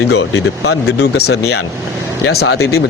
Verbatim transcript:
di depan gedung kesenian. Ya, saat ini